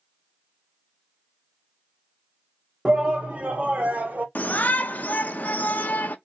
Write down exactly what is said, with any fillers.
From your heart.